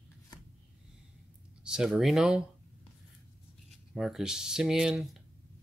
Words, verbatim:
Severino, Marcus Semien,